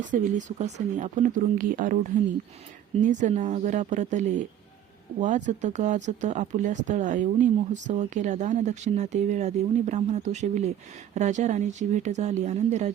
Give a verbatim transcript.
Seville सुखासनी आपण तुरुंगी आरूढनी निज नागरा परतले वाजत गाजत आपुल्या स्थळा येऊनी महोत्सव केला दान दक्षिणा ते वेळा देऊनी ब्राह्मण तो शेविले राजा राणीची भेट झाली आनंदे